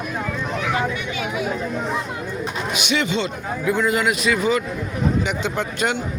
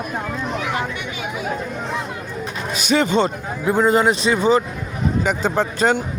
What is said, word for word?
Sea food, বিভিন্ন ধরনের sea food দেখতে পাচ্ছেন।